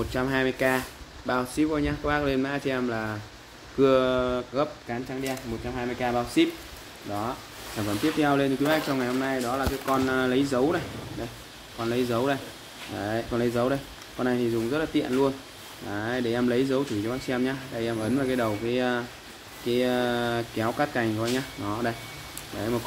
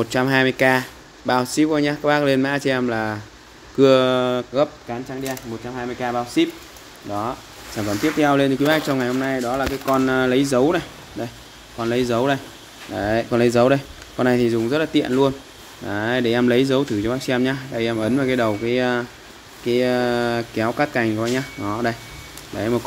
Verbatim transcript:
một trăm hai mươi k bao ship qua nhé. Các bác lên mã cho em là cưa gấp cán trắng đen một trăm hai mươi k bao ship. Đó, sản phẩm tiếp theo lên thì quý bác trong ngày hôm nay đó là cái con lấy dấu này. Đây, con lấy dấu đây. Đấy, con lấy dấu đây. Con này thì dùng rất là tiện luôn. Đấy, để em lấy dấu thử cho bác xem nhá. Đây em ấn vào cái đầu cái cái kéo cắt cành thôi nhá. Đó đây. Đấy, một